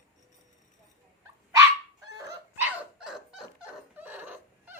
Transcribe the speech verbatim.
(no speech)